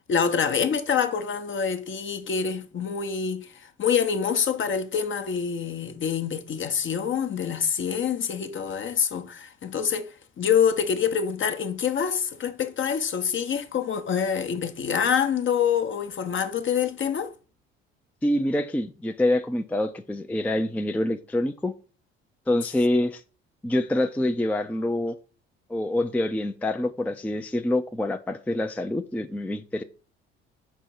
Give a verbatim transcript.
La otra vez me estaba acordando de ti que eres muy, muy animoso para el tema de, de investigación, de las ciencias y todo eso. Entonces, yo te quería preguntar, ¿en qué vas respecto a eso? ¿Sigues como eh, investigando o informándote del tema? Sí, mira que yo te había comentado que pues era ingeniero electrónico, entonces yo trato de llevarlo o, o de orientarlo, por así decirlo, como a la parte de la salud. Eh, Me interesa